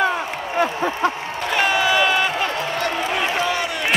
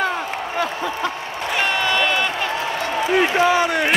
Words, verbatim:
He got it!